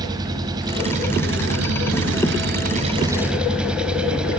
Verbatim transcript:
(no speech)